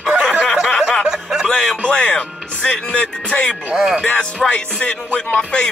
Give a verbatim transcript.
Blam, blam, sitting at the table. Uh. That's right, sitting with my favorite.